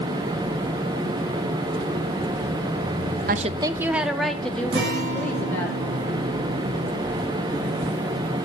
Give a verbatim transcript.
I should think you had a right to do what you please about it.